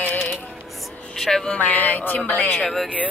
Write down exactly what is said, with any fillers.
Travel my gear, Timberland travel gear.